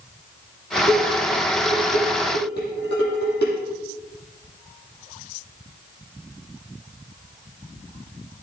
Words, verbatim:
(no speech)